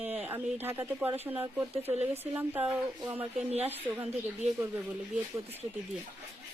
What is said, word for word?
আমি ঢাকাতে পড়াশোনা করতে চলে গেছিলাম, তাও ও আমাকে নিয়ে আসছে ওখান থেকে বিয়ে করবে বলে, বিয়ের প্রতিশ্রুতি দিয়ে।